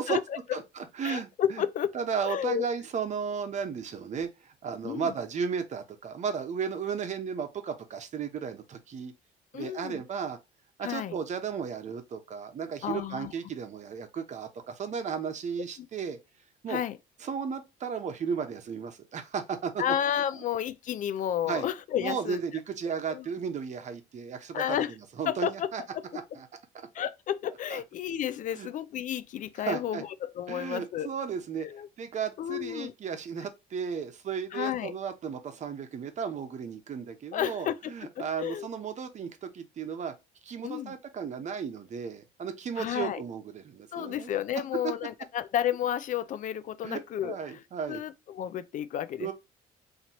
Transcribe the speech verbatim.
そうそう。ただ、お互いその、なんでしょうね、あの、まうん。だじゅうメーターとか、まだ上の上の辺で、ま、ぷかぷかしてるぐらいの時であれうん。ば、「あ、ちょっはい。とお茶でもやる？」とか、「なんか昼パンケーああ。キでもや焼くか？」とか、そんなような話して、もう、はい。そうなったらもう昼まで休みます。ああ、もう一気にもはい。うもう全然休んじゃ陸地上がって、海の家入って焼きそばああ。食べてます、ほんとに。いいですね、すごくいい切り替え方法はい。だと思います。そうですね。で、がっつりうん。息養って、そいではい。その後またさんびゃくメーター潜りに行くんだけど、あの、その戻っていく時っていうのは、引き戻さうん。れた感がないので、あの、気持ちよくはい。潜れるんですそうですよね。よね、もうなんか、だ誰も足を止めることなく、はい、はい。スーッと潜っていくわけです。う